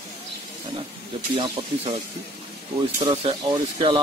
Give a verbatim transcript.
है ना, जबकि यहाँ पतली सड़क थी। तो इस तरह से, और इसके अलावा